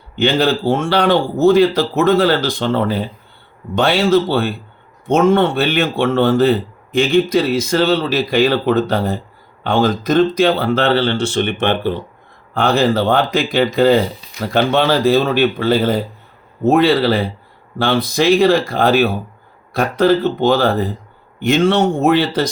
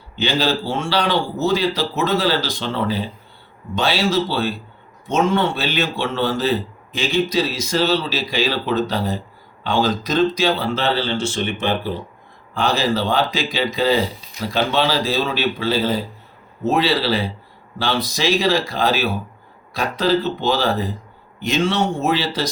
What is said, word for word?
எங்களுக்கு உண்டான ஊதியத்தை கொடுங்கள் என்று சொன்னோடனே பயந்து போய் பொண்ணும் வெள்ளியும் கொண்டு வந்து எகிப்தியர் இஸ்ரவேலுடைய கையில் கொடுத்தாங்க. அவங்க திருப்தியாக வந்தார்கள் என்று சொல்லி பார்க்கிறோம். ஆக இந்த வார்த்தை கேட்கிற இந்த கண்பான தேவனுடைய பிள்ளைகளே, ஊழியர்களே, நாம் செய்கிற காரியம் கர்த்தருக்கு போதாது. இன்னும் ஊழியத்தை